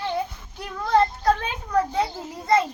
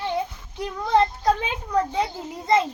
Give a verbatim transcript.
किंमत कमेंट मध्ये दिली जाईल.